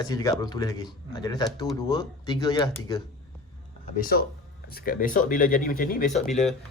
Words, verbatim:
Masih juga belum tulis lagi. Hmm. Jadi satu, dua, tiga je lah, tiga. Ha, besok, besok bila jadi macam ni, besok bila